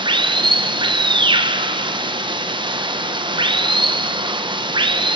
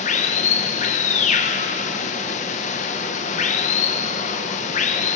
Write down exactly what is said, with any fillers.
(no speech)